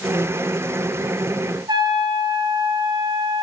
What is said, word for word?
(no speech)